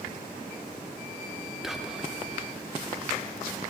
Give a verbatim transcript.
Don't believe.